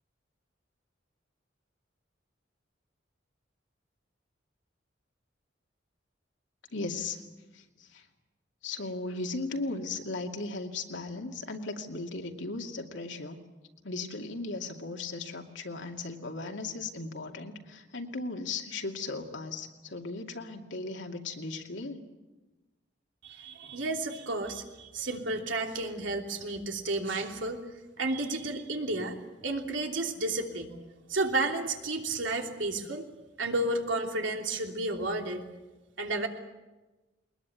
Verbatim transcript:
Yes. So, using tools lightly helps balance and flexibility reduce the pressure. Digital India supports the structure and self awareness is important, and tools should serve us. So, do you track daily habits digitally? Yes, of course, simple tracking helps me to stay mindful, and Digital India encourages discipline. So, balance keeps life peaceful, and overconfidence should be avoided, and